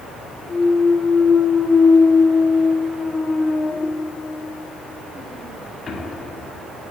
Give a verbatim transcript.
(no speech)